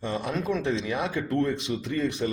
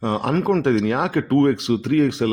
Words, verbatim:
ಅನ್ಕೊಳ್ತಾ ಇದ್ದೀನಿ, ಯಾಕೆ two X three X ಎಲ್ಲ